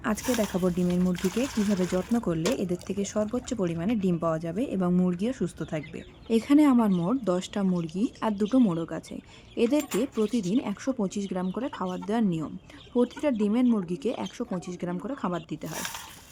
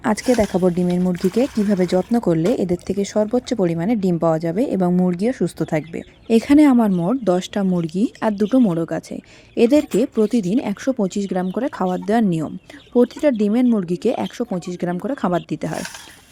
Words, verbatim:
আজকে দেখাবো ডিমের মুরগিকে কিভাবে যত্ন করলে এদের থেকে সর্বোচ্চ পরিমাণে ডিম পাওয়া যাবে এবং মুরগিও সুস্থ থাকবে। এখানে আমার মোট দশটা মুরগি আর দুটো মোরগ আছে। এদেরকে প্রতিদিন একশো পঁচিশ গ্রাম করে খাবার দেওয়ার নিয়ম। প্রতিটা ডিমের মুরগিকে একশো পঁচিশ গ্রাম করে খাবার দিতে হয়।